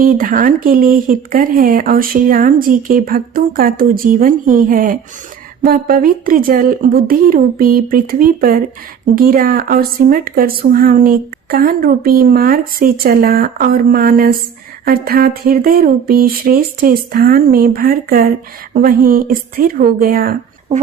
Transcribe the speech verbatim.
धान के लिए हितकर है और श्री राम जी के भक्तों का तो जीवन ही है। वह पवित्र जल बुद्धि रूपी पृथ्वी पर गिरा और सिमट कर सुहावने कान रूपी मार्ग से चला और मानस अर्थात हृदय रूपी श्रेष्ठ स्थान में भरकर वहीं स्थिर हो गया।